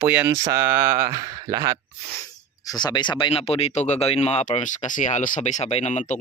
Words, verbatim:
po yan sa lahat. So sabay-sabay na po dito gagawin mga farms kasi halos sabay-sabay naman to